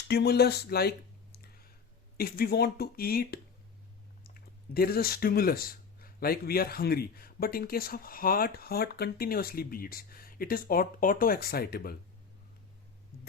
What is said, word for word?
stimulus, like if we want to eat, there is a stimulus, like we are hungry. But in case of heart, heart continuously beats. It is auto excitable.